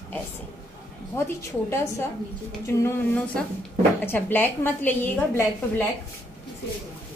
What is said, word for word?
ऐसे बहुत ही छोटा सा चुन्नू मुन्नू सा। अच्छा ब्लैक मत लेइएगा, ब्लैक पे ब्लैक